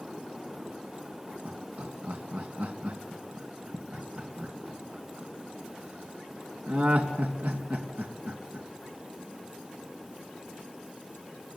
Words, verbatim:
(no speech)